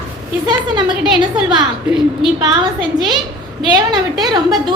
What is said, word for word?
பிசாசு நம்ம கிட்ட என்ன சொல்வான், நீ பாவம் செஞ்சு தேவனை விட்டு ரொம்ப